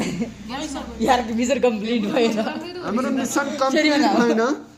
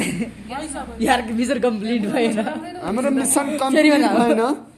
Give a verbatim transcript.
यार mission complete भएन हाम्रो मिशन कम्प्लिट भएन